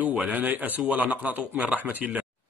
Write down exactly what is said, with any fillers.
ولا نيأس ولا نقنط من رحمة الله.